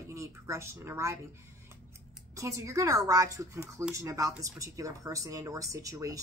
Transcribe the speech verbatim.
You need progression and arriving. Cancer, you're going to arrive to a conclusion about this particular person and or situation.